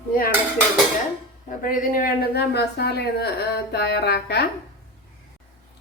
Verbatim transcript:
ഇനി അടച്ചു വെക്കുക. അപ്പോൾ ഇതിന് വേണ്ടുന്ന മസാല ഒന്ന് തയ്യാറാക്കാം.